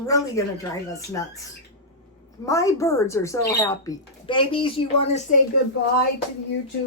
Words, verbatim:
Really gonna drive us nuts. My birds are so happy. Babies, you want to say goodbye to the YouTube?